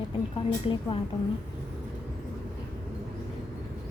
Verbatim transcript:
เป็นก้อนเล็กๆวางตรงนี้